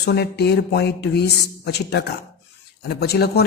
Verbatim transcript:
એકસો ને તેર પોઈન્ટ વીસ પછી ટકા અને પછી લખો